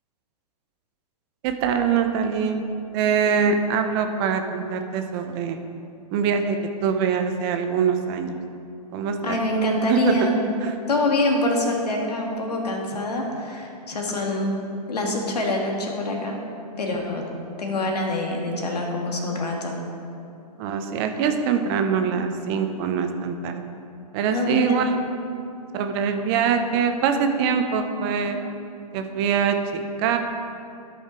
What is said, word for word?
¿Qué tal, Natalie? Te hablo para contarte sobre un viaje que tuve hace algunos años. ¿Cómo estás? Ay, me encantaría. Todo bien, por suerte, acá un poco cansada. Ya son las ocho de la noche por acá, pero tengo ganas de, de charlar con vos un rato. Oh, sí, aquí es temprano, las cinco, no es tan tarde. Pero sí, Ok. igual, sobre el viaje, fue hace tiempo, fue que fui a Chicago.